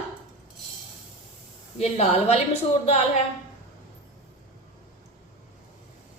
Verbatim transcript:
ये लाल वाली मसूर दाल है,